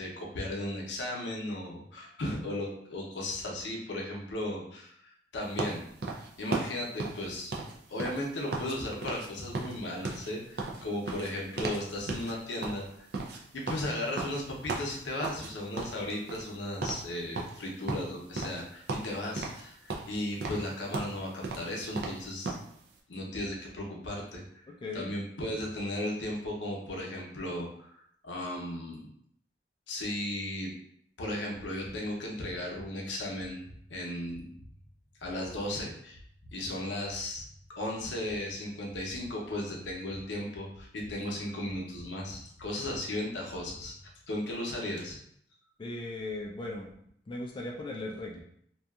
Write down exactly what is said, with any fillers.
de copiar en un examen o, o, lo, o cosas así. Por ejemplo, también, imagínate, pues, obviamente lo puedes usar para cosas muy malas, ¿eh? Como por ejemplo, estás en una tienda y pues agarras unas papitas y te vas, o sea, unas sabritas, unas eh, frituras, lo que sea, y te vas. Y pues la cámara no va a captar eso, entonces no tienes de qué preocuparte. Okay. También puedes detener el tiempo, como por ejemplo, um, si, por ejemplo, yo tengo que entregar un examen en, a las doce y son las once cincuenta y cinco, pues detengo el tiempo y tengo cinco minutos más. Cosas así ventajosas. ¿Tú en qué lo usarías? Eh, bueno, me gustaría ponerle regla.